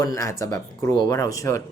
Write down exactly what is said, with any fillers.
คนอาจจะแบบกลัวว่าเราเชิด